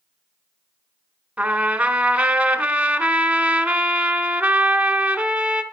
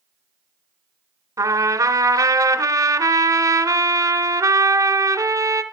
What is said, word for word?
(no speech)